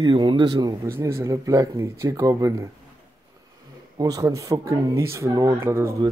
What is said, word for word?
Die honde is in op, is nie is hulle plek nie. Check daar binne. Ons gaan fucking nies vanaand, laat ons dood.